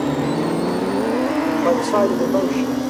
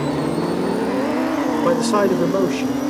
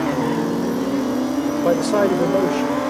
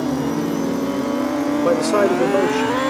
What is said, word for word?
by the side of emotion.